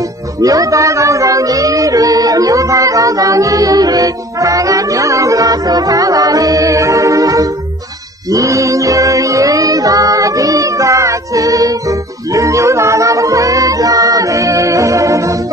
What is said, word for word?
牛仔高高你嘞，牛仔高高你嘞，看看牛拉手他拉嘞。一年一拉的嘎切，牛拉拉的回家嘞。